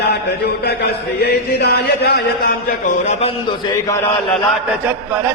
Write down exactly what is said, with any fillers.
जूटक श्रियै चिराय जायतां च कौरबन्धुशेखर ललाट चत्वर